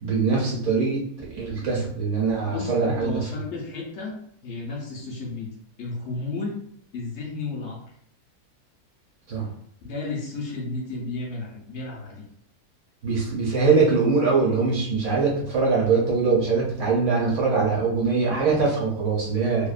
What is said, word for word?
بنفس طريقة الكسل ان انا بص اتفرج على انت حاجات بس. وصلت الحته، هي نفس السوشيال ميديا، الخمول الذهني والعقلي، صح. ده اللي السوشيال ميديا بيعمل ع- بيلعب عليه. بيس- بيسهلك الامور قوي، اللي هو مش مش عايزك تتفرج على فيديوهات طويله، ومش عايزك تتعلم، لا انا اتفرج على اغنيه حاجه تافهه وخلاص، اللي هي